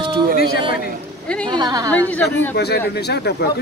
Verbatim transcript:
Ini siapa nih? Ini Mas Indonesia udah bagus.